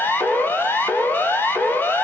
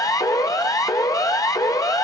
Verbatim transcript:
(no speech)